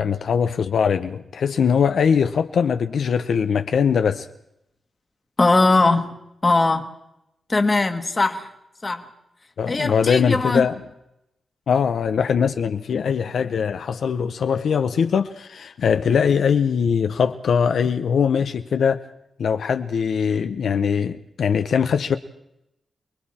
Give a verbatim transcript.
متعور في صباع رجله، تحس ان هو اي خبطه ما بتجيش غير في المكان ده بس. اه اه تمام، صح صح. هي هو بتيجي دايما م... كده. اه الواحد مثلا في اي حاجه حصل له اصابه فيها بسيطه، آه تلاقي اي خبطه اي وهو ماشي كده، لو حد يعني يعني تلاقي ما خدش